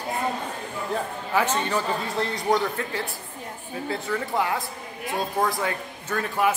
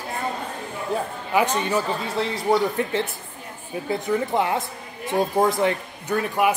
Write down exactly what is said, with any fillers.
Yeah, actually, you know, because these ladies wore their Fitbits. Fitbits are in the class. So, of course, like, during the class,